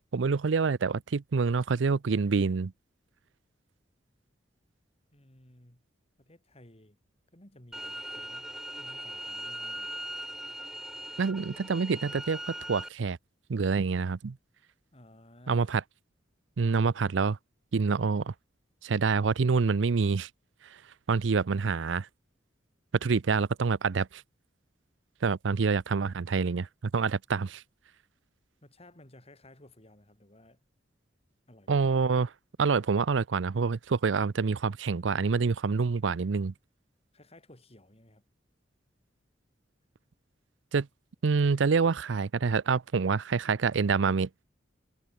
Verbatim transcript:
ผมไม่รู้เขาเรียกว่าอะไรแต่ว่าที่เมืองนอกเขาจะเรียกว่า green bean อืมประเทศไทยก็น่าจะมีนะครับแต่ว่าไม่แน่ใจจำยี่ห้อมันนั่นถ้าจำไม่ผิดน่าจะเรียกว่าถั่วแขกหรืออะไรอย่างเงี้ยนะครับอ่เอามาาผัดอืมเอามาผัดแล้วกินแล้วอ๋อใช้ได้เพราะที่นู่นมันไม่มีบางทีแบบมันหาวัตถุดิบยากเราก็ต้องแบบอัดแอปแต่แบบบางทีเราอยากทำอาหารไทยอะไรเงี้ยเราต้องอัดแอปตามรสชาติมันจะคล้ายๆถั่วฝักยาวไหมครับหรือว่าอร่อยอ๋อกว่าอร่อยผมว่าอร่อยกว่านะเพราะว่าถั่วฝักยาวมันจะมีความแข็งกว่าอันนี้มันจะมีความนุ่มกว่านิดนึงคล้ายๆถั่วเขียวใช่ไหมครับจะอืมจะเรียกว่าคล้ายก็ได้ครับอ้าวผมว่าคล้ายๆกับเอนดามามะ